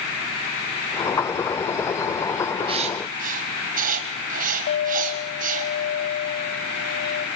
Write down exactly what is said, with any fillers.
(no speech)